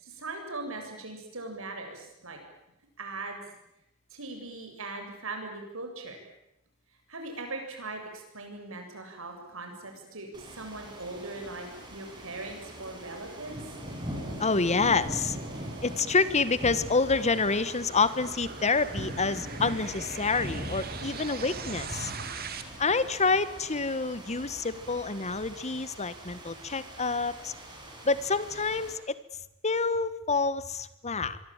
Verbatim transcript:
societal messaging still matters, like ads, T V, and family culture. Have you ever tried explaining mental health concepts to someone older like your parents or relatives? Oh, yes. It's tricky because older generations often see therapy as unnecessary or even a weakness. And I try to use simple analogies like mental checkups, but sometimes it still falls flat.